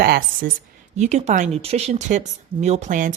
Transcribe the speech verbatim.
fasts, you can find nutrition tips, meal plans,